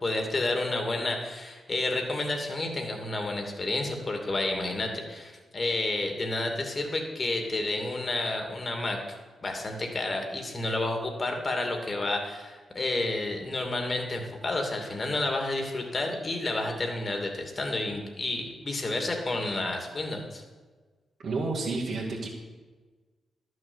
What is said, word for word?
poderte dar una buena eh, recomendación y tengas una buena experiencia, porque vaya, imagínate, eh, de nada te sirve que te den una, una Mac bastante cara y si no la vas a ocupar para lo que va eh, normalmente enfocado, o sea, al final no la vas a disfrutar y la vas a terminar detestando, y, y viceversa con las Windows. No, sí, fíjate que